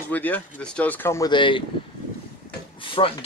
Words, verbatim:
with you. This does come with a front